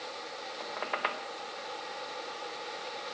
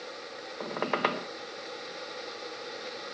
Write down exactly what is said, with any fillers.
(no speech)